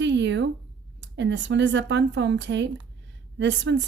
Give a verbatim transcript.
to you, and this one is up on foam tape. This one